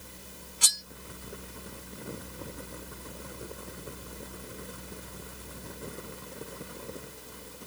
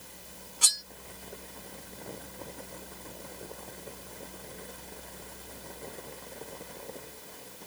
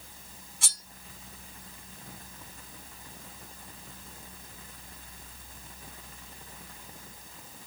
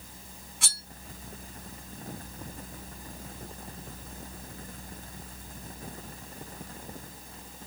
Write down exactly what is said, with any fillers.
(no speech)